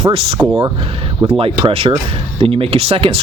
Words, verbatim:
first score with light pressure. Then you make your second